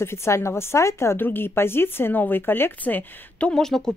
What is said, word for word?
официального сайта другие позиции, новые коллекции, то можно купить